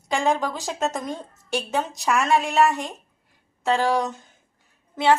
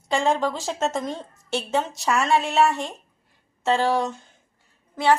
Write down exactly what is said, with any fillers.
Colour बघू शकता तुम्ही, एकदम छान आलेला आहे। तर मी